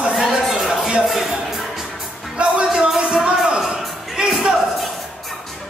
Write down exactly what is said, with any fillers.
Vamos a hacer la coreografía final. La última vez, hermanos. ¿Listos?